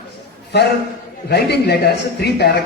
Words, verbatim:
For writing letters, three paragraphs.